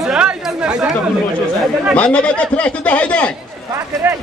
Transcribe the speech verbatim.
من نبقى تراشت ده هيدا